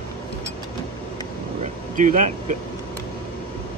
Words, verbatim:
We're going to do that.